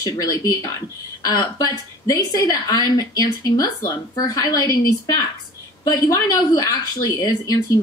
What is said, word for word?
should really be on. Uh, but they say that I'm anti-Muslim for highlighting these facts. But you want to know who actually is anti-Muslim?